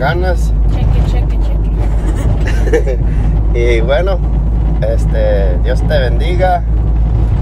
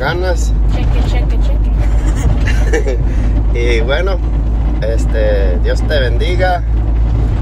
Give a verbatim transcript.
ganas. Y bueno, este, Dios te bendiga.